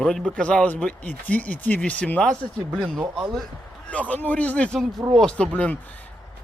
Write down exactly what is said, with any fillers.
Вроді би, казалось би, і ті, і ті вісімнадцять, блін, ну, але, бляха, ну, різниця, ну, просто, блін.